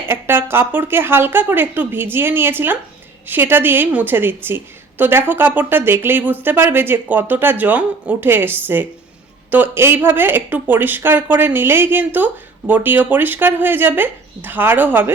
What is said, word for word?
একটা কাপড়কে হালকা করে একটু ভিজিয়ে নিয়েছিলাম, সেটা দিয়েই মুছে দিচ্ছি। তো দেখো কাপড়টা দেখলেই বুঝতে পারবে যে কতটা জং উঠে এসছে। তো এইভাবে একটু পরিষ্কার করে নিলেই কিন্তু বটিও পরিষ্কার হয়ে যাবে, ধারও হবে